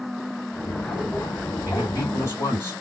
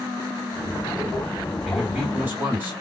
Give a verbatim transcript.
He would beat us once.